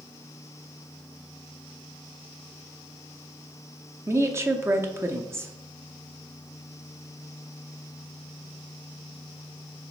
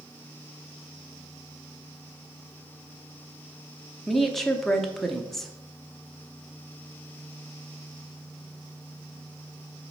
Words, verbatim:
Miniature bread puddings.